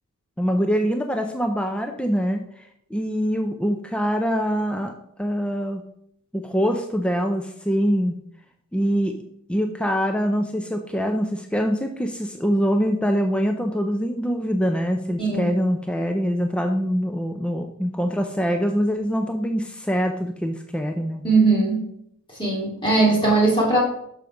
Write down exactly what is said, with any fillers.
Uma guria linda, parece uma Barbie, né? E o, o cara, ah, o rosto dela, assim, e, e o cara, não sei se eu quero, não sei se quero, não sei porque esses, os homens da Alemanha estão todos em dúvida, né? Se eles querem Sim. ou não querem. Eles entraram no, no encontro às cegas, mas eles não estão bem certos do que eles querem, né? Uhum. Sim. É, eles estão ali só para